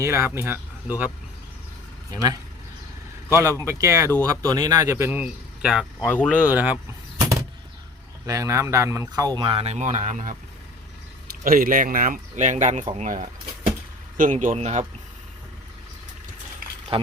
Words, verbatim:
นี่แหละครับนี่ฮะดูครับเห็นไหมก็เราไปแก้ดูครับตัวนี้น่าจะเป็นจากออยล์คูลเลอร์นะครับแรงน้ำดันมันเข้ามาในหม้อน้ำนะครับเอ้ยแรงน้ำแรงดันของเครื่องยนต์นะครับ